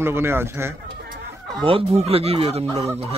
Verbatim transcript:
हम लोगों ने आज है। बहुत भूख लगी हुई है तुम लोगों को।